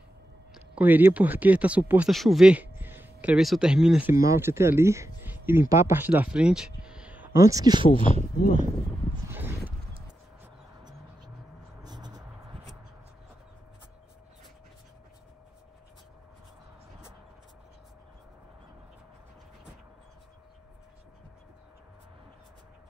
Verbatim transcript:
Correria porque tá suposto a chover. Quero ver se eu termino esse malte até ali e limpar a parte da frente antes que chova. Vamos lá.